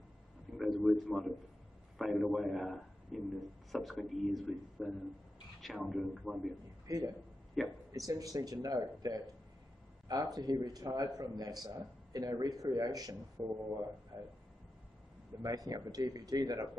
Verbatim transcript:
I think those words might have faded away uh, in the subsequent years with uh, Challenger and Columbia. Peter, yeah. It's interesting to note that after he retired from NASA, in a recreation for uh, the making of a D V D that I've